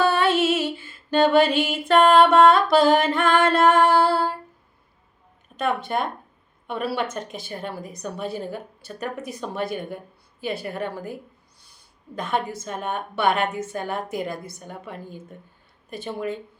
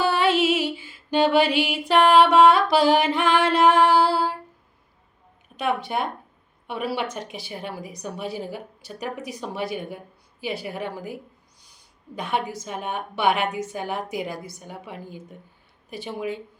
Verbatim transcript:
आई नवरीचा बाप न्हाला. आता आमच्या औरंगाबादसारख्या शहरामध्ये संभाजीनगर, छत्रपती संभाजीनगर या शहरामध्ये दहा दिवसाला, बारा दिवसाला, तेरा दिवसाला पाणी येतं. त्याच्यामुळे